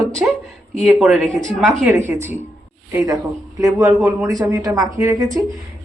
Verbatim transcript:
হচ্ছে ইয়ে করে রেখেছি, মাখিয়ে রেখেছি। এই দেখো লেবু আর গোলমরিচ আমি এটা মাখিয়ে রেখেছি।